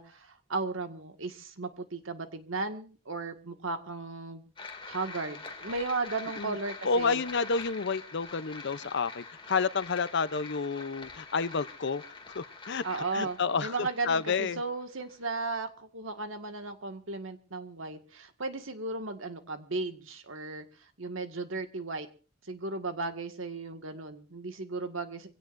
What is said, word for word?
aura mo is maputi ka ba tignan or mukha kang haggard? May mga gano'ng Mm, color oo nga, kasi. yun nga daw yung white daw ganun daw sa akin. Halatang-halata daw yung eye bag ko. Oo, Oo, may mga gano'n kasi. sabi. So, since nakakuha ka naman na ng compliment ng white, puwede siguro mag-ano ka, beige or yung medyo dirty white. Siguro babagay sa'yo yung gano'n. Hindi siguro bagay sa